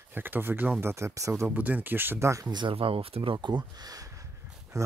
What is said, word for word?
jak to wygląda, te pseudobudynki. Jeszcze dach mi zerwało w tym roku.